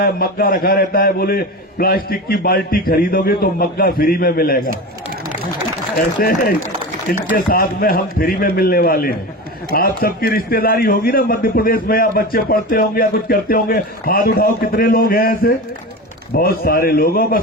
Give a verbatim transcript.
मग्गा रखा रहता है, बोले प्लास्टिक की बाल्टी खरीदोगे तो मग्गा फ्री में मिलेगा। ऐसे इनके साथ में हम फ्री में मिलने वाले हैं। आप सबकी रिश्तेदारी होगी ना मध्य प्रदेश में, आप बच्चे पढ़ते होंगे या कुछ करते होंगे, हाथ उठाओ कितने लोग हैं ऐसे? बहुत सारे लोगों।